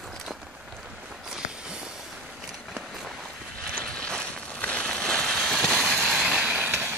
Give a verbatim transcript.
(no speech)